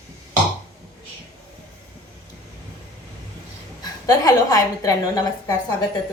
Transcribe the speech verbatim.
तर hello hi मित्रांनो, नमस्कार, स्वागत आहे